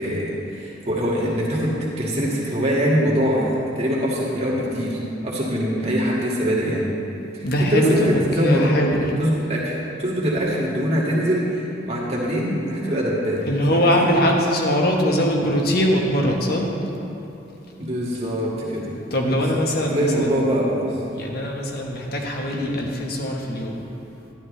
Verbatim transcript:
هو هو انك تاخد كاليستنكس كهوايه يعني الموضوع تقريبا ابسط من الاول بكتير، ابسط من اي حد لسه بادئ يعني. انت بس بحس ان تظبط كده حاجه تظبط الاكل، تظبط الاكل الدهون هتنزل مع التمرين هتبقى دبابه. اللي هو اعمل عكس سعرات وازود بروتين واتمرن، صح؟ بالظبط كده. طب لو انا مثلا ده مثلا الموضوع بقى. يعني انا مثلا محتاج حوالي ألفين سعر في اليوم،